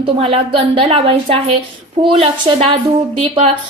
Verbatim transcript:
तुम्हाला गंध लावायचा आहे. फूल, अक्षदा, धूप, दीप